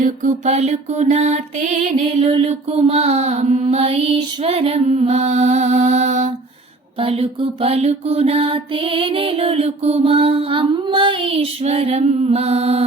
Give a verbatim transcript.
పలుకు పలుకున తేనెలొలుకు మా అమ్మ ఈశ్వరమ్మ, పలుకు పలుకున తేనెలొలుకు మా అమ్మ ఈశ్వరమ్మ.